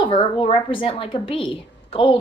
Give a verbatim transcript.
Silver will represent like a bee. Gold